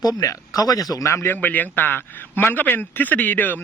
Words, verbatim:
ปุ๊บเนี่ยเขาก็จะส่งน้ำเลี้ยงไปเลี้ยงตามันก็เป็นทฤษฎีเดิม